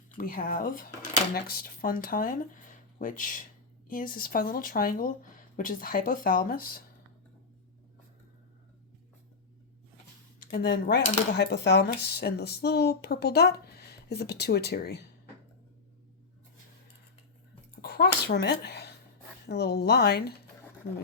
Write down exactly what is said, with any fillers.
we have the next fun time, which is this fun little triangle, which is the hypothalamus. And then right under the hypothalamus and this little purple dot is the pituitary. Across from it, a little line,